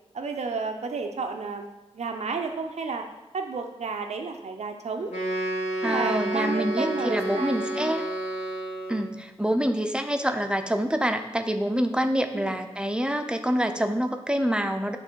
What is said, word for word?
À, bây giờ có thể chọn, à, gà mái được không? Hay là bắt buộc gà đấy là phải gà trống? Ờ, Và nhà đang mình ấy đang thì ngồi là bố mình sẽ ừm, bố mình thì sẽ hay chọn là gà trống thôi bạn ạ. Tại vì bố mình quan niệm là cái, á, cái con gà trống nó có cái mào nó đ